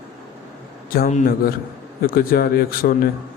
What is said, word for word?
જામનગર એક હજાર એકસો ને